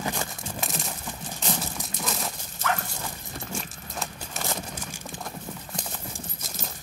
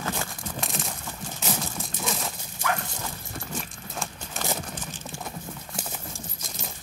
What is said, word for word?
(no speech)